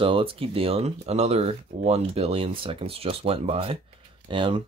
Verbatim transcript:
So let's keep going. Another one billion seconds just went by, and